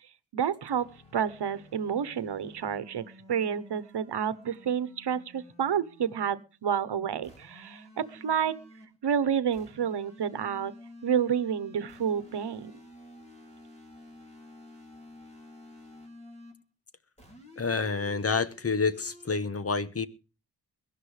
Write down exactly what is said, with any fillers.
That helps process emotionally charged experiences without the same stress response you'd have while away. It's like reliving feelings without reliving the full pain. And that could explain why people